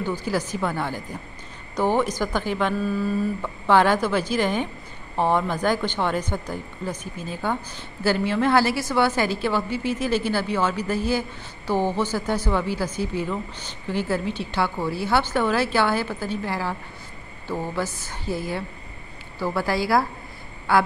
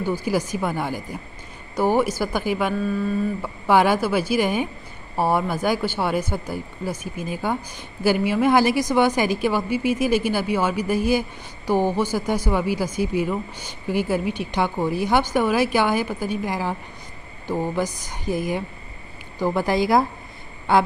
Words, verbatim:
दूध की लस्सी बना लेते हैं। तो इस वक्त तकरीबन बारह तो बज ही रहे हैं और मज़ा है कुछ और इस वक्त लस्सी पीने का गर्मियों में। हालांकि सुबह सहरी के वक्त भी पी थी, लेकिन अभी और भी दही है तो हो सकता है सुबह भी लस्सी पी लूँ क्योंकि गर्मी ठीक ठाक हो रही है। हब्स हो रहा है क्या है पता नहीं, बहरहाल तो बस यही है। तो बताइएगा